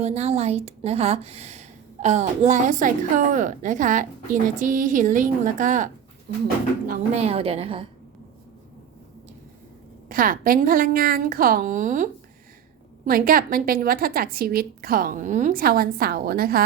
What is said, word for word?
Corona Light นะคะเอ่อ Life Cycle นะคะ Energy Healing แล้วก็น้องแมวเดี๋ยวนะคะค่ะเป็นพลังงานของเหมือนกับมันเป็นวัฏจักรชีวิตของชาววันเสาร์นะคะ